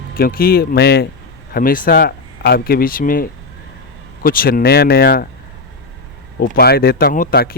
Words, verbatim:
क्योंकि मैं हमेशा आपके बीच में कुछ नया नया उपाय देता हूँ ताकि